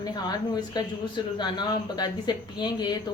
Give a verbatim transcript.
निहार में इसका जूस रोज़ाना बकायदगी से पियेंगे तो